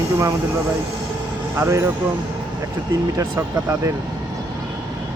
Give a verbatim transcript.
Thank you Mahmudullah ভাই। আরও এরকম একশো তিন মিটার ছক্কা তাদের